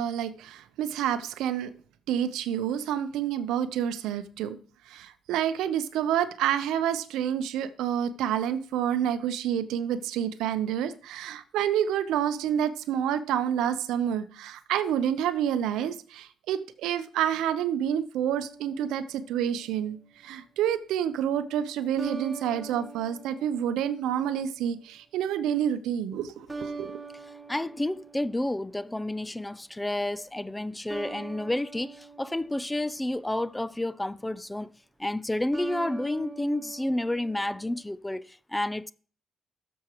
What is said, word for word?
Uh, like mishaps can teach you something about yourself too. Like I discovered I have a strange uh, talent for negotiating with street vendors. When we got lost in that small town last summer, I wouldn't have realized it if I hadn't been forced into that situation. Do you think road trips reveal hidden sides of us that we wouldn't normally see in our daily routines? I think they do. The combination of stress, adventure, and novelty often pushes you out of your comfort zone, and suddenly you are doing things you never imagined you could. And it's